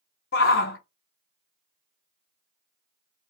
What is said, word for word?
Fuck!